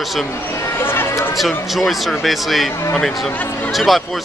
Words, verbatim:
Some some joists are basically, I mean, some two by fours